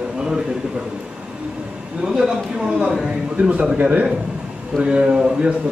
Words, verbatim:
நடவடிக்கை எடுக்கப்பட்டது. இது வந்து எல்லாம் முக்கியமானதாக இருக்காங்க. திரும்ப சார் இருக்காரு, பிறகு